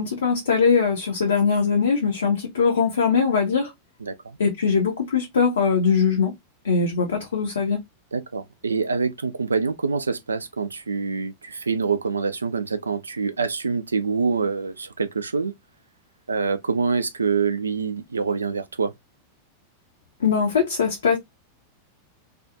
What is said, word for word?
Un petit peu installée, heu, sur ces dernières années, je me suis un petit peu renfermée, on va dire D'accord. et puis j'ai beaucoup plus peur, heu, du jugement et je vois pas trop d'où ça vient. D'accord et avec ton compagnon, comment ça se passe quand tu tu fais une recommandation comme ça, quand tu assumes tes goûts, heu, sur quelque chose? Heu, comment est-ce que lui, il revient vers toi? Bah, en fait, ça se passe